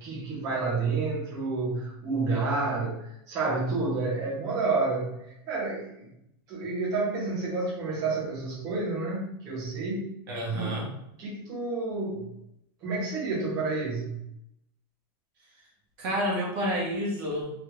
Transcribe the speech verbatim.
que, que vai lá dentro, o lugar, sabe, tudo. É, é mó da hora. Cara, tu- eu tava pensando, você gosta de conversar sobre essas coisas, né? Que eu sei. Tipo, Aham. que que tu. Como é que seria teu paraíso? Cara, meu paraíso.